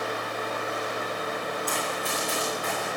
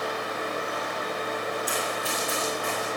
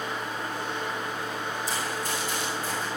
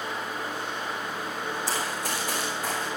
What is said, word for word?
(no speech)